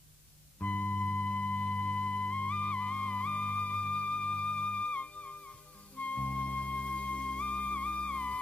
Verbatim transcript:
(no speech)